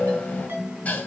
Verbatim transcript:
(no speech)